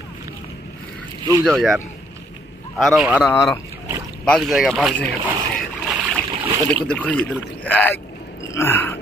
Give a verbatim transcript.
रुक जाओ यार, आ रहा हूँ आ रहा हूँ आ रहा हूँ। भाग जाएगा भाग जाएगा भाग जाएगा। देखो देखो देखो इधर